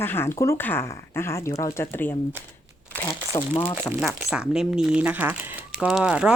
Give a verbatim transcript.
ทหารคู่ลูกข่านะคะเดี๋ยวเราจะเตรียมแพ็คส่งมอบสำหรับสามเล่มนี้นะคะก็รอบ